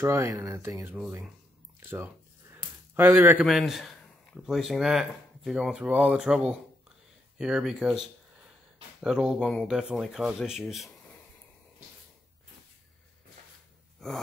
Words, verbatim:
drying and that thing is moving. So highly recommend replacing that if you're going through all the trouble here, because that old one will definitely cause issues.